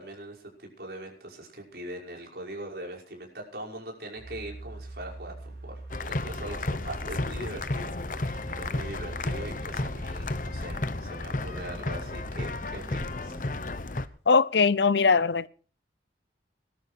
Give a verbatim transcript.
También en este tipo de eventos es que piden el código de vestimenta. Todo el mundo tiene que ir como si fuera a jugar fútbol. Entonces, solo son partes. Es muy divertido. Es muy divertido y pues a mí, no sé, se me ocurre algo así. ¿Qué, qué opinas? Ok, no, mira, de verdad.